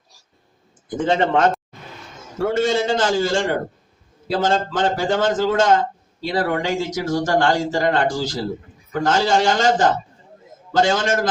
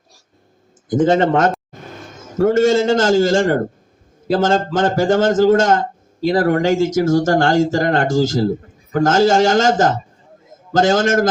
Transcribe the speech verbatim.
ఎందుకంటే మాకు రెండు వేలు అంటే నాలుగు వేలు అన్నాడు. ఇక మన మన పెద్ద మనుషులు కూడా ఈయన రెండు ఐదు ఇచ్చిండు చూద్దాం నాలుగు ఇస్తారని అటు చూసిండు. ఇప్పుడు నాలుగు అడగాలద్దా మరి ఏమన్నాడు?